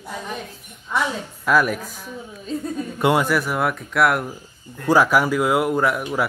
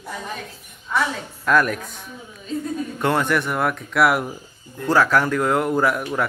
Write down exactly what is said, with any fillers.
Alex. Alex. ¿Cómo es eso? Va que cada huracán, digo yo, huracán.